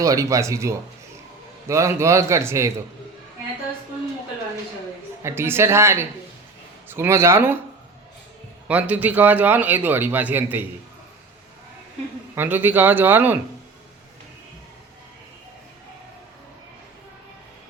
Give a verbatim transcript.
વળી પાછી જો દોડમ દોડ કરશે એ તો આ ટી શર્ટ હારી સ્કૂલમાં જવાનું વન ટુ થી કવા જવાનું એ દોડી પાછી અંતે વન ટુ થી કવા જવાનું ને